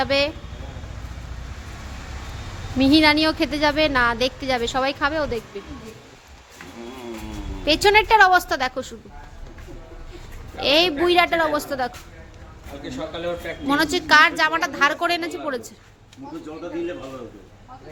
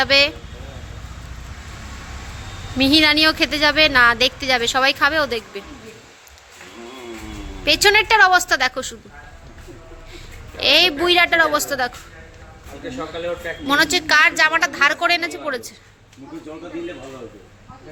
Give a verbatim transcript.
যাবে, মিহিরানিও খেতে যাবে না দেখতে যাবে, সবাই খাবে ও দেখবে। পেছনেরটার অবস্থা দেখো শুধু, এই বুইরাটার অবস্থা দেখো, মনে হচ্ছে কার জামাটা ধার করে এনেছে পড়েছে।